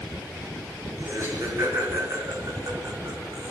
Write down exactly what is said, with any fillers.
(no speech)